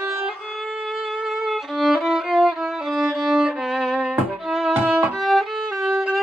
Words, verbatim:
(no speech)